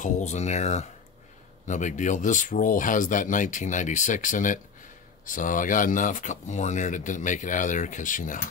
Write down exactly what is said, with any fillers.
holes in there. No big deal. This roll has that nineteen ninety-six in it. So I got enough, a couple more in there that didn't make it out of there because, you know,